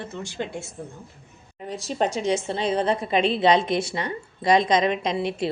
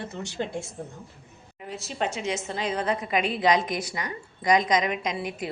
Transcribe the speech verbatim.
తుడిచి పెట్టేసుకుందాం. మిర్చి పచ్చడి చేస్తున్నా. ఇది వదాక కడిగి గాలికి వేసిన, గాలికి ఆరబెట్టి అన్నిటి